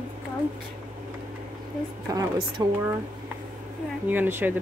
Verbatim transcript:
Thought it was tore. Yeah. You're going to show the